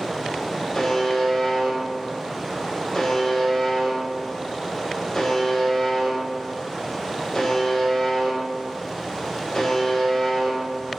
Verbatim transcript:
(no speech)